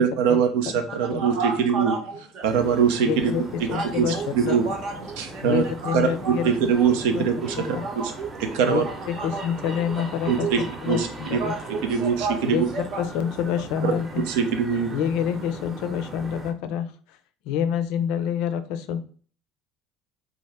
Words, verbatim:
Arabarusa, Arabarus, take it in, Arabarus, take it in, take it in, Karabu, take the Rebus, take the Rebus, a Karaba, take it, take it in, shake it in, shake it in, Yegere Kesonto Bashanda Bakara, Yema Zinda Legaracason.